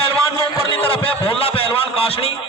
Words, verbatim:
पहलवान को ऊपर की तरफ है, भोला पहलवान काशनी।